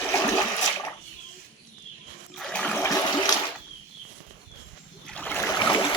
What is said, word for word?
(no speech)